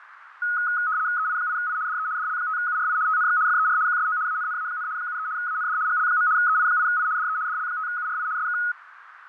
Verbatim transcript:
(no speech)